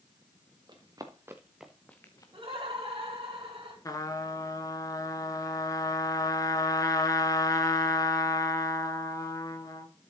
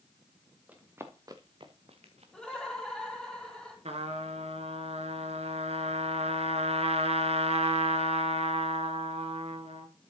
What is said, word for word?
(no speech)